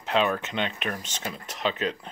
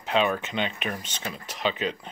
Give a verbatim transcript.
power connector. I'm just going to tuck it